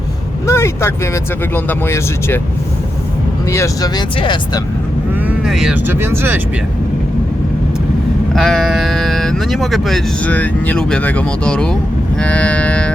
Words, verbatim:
No i tak mniej więcej wygląda moje życie. Jeżdżę, więc jestem. Jeżdżę, więc rzeźbię. Eee, no nie mogę powiedzieć, że nie lubię tego motoru. Eee,